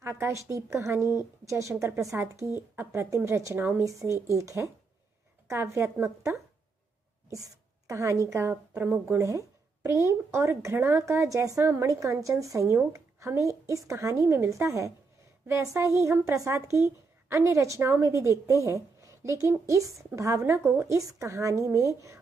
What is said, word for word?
आकाशदीप कहानी जयशंकर प्रसाद की अप्रतिम रचनाओं में से एक है। काव्यात्मकता इस कहानी का प्रमुख गुण है। प्रेम और घृणा का जैसा मणिकांचन संयोग हमें इस कहानी में मिलता है, वैसा ही हम प्रसाद की अन्य रचनाओं में भी देखते हैं, लेकिन इस भावना को इस कहानी में